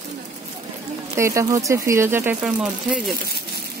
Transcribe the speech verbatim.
তো এটা হচ্ছে ফিরোজা টাইপের মধ্যে যেটা